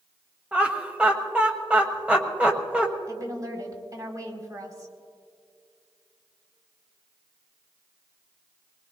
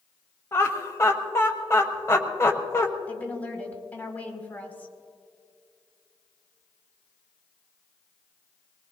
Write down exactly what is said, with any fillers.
They've been alerted and are waiting for us.